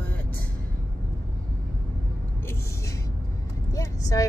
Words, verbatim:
But yeah, sorry